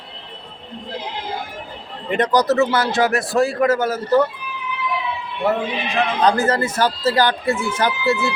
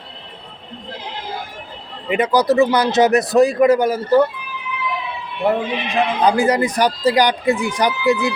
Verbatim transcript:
এটা কতটুকু মাংস হবে সহি করে বলেন তো? আমি জানি সাত থেকে আট কেজি। সাত কেজি